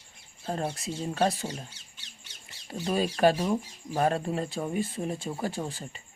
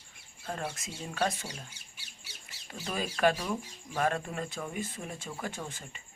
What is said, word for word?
और ऑक्सीजन का सोलह। तो दो एक का दो, बारह दूना चौबीस, सोलह चौका चौंसठ।